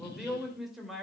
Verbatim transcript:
We'll deal with Mister Meyer